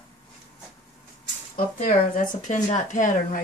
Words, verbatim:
Up there, that's a pin dot pattern right